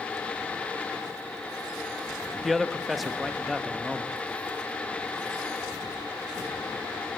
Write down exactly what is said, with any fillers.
The other professor brightened up in a moment.